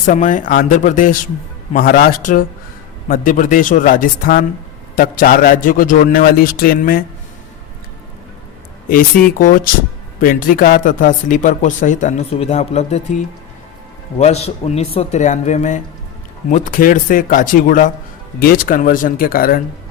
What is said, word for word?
समय आंध्र प्रदेश, महाराष्ट्र, मध्य प्रदेश और राजस्थान तक चार राज्यों को जोड़ने वाली इस ट्रेन में एसी कोच, पेंट्री कार तथा स्लीपर कोच सहित अन्य सुविधाएं उपलब्ध थी। वर्ष उन्नीस सौ तिरानवे में मुदखेड़ से काचीगुड़ा गेज कन्वर्जन के कारण